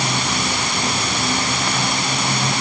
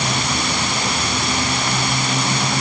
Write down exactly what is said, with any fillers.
(no speech)